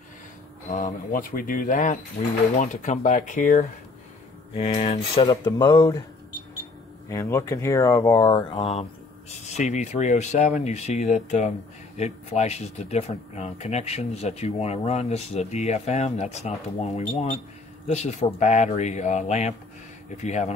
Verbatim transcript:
Um, and once we do that, we will want to come back here and set up the mode. And looking here of our um, C V three oh seven, you see that um, it flashes the different uh, connections that you want to run. This is a D F M. That's not the one we want. This is for battery uh, lamp. If you have an